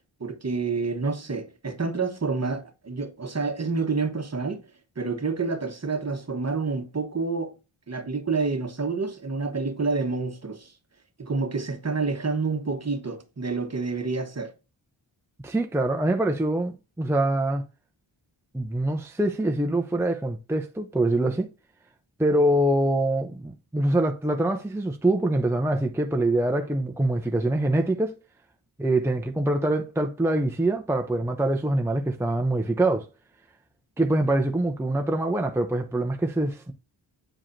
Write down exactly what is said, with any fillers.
porque no sé, están transformadas, yo, o sea, es mi opinión personal, pero creo que en la tercera transformaron un poco la película de dinosaurios en una película de monstruos, y como que se están alejando un poquito de lo que debería ser. Sí, claro, a mí me pareció, o sea, no sé si decirlo fuera de contexto, por decirlo así, pero, o sea, la, la trama sí se sostuvo porque empezaron a decir que pues, la idea era que con modificaciones genéticas eh, tenían que comprar tal, tal plaguicida para poder matar a esos animales que estaban modificados, que pues me pareció como que una trama buena, pero pues el problema es que se,